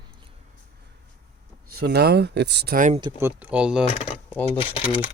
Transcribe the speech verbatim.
So now it's time to put all the all the screws